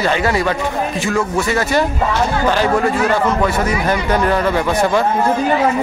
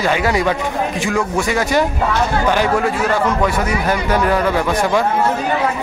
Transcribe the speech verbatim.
জায়গা নেই, বাট কিছু লোক বসে গেছে, তারাই বলবে জুতো রাখুন, পয়সা দিন, হ্যান ত্যান, এরকম একটা ব্যাপার স্যাপার।